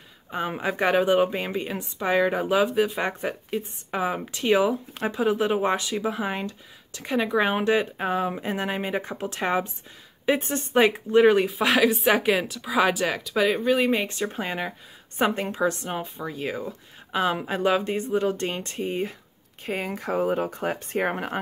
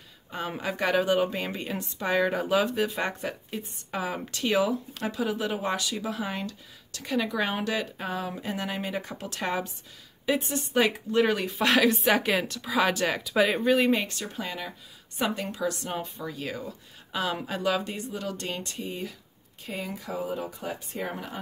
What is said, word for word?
Um, I've got a little Bambi inspired. I love the fact that it's um, teal. I put a little washi behind to kind of ground it, um, and then I made a couple tabs. It's just like literally five second project, but it really makes your planner something personal for you. Um, I love these little dainty K and Co little clips here. I'm going to